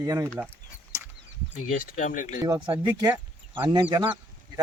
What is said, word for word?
ಏನೂ ಇಲ್ಲ. ಈಗ ಎಷ್ಟು ಫ್ಯಾಮಿಲಿ ಇವಾಗ ಸದ್ಯಕ್ಕೆ ಹನ್ನೊಂದು ಜನ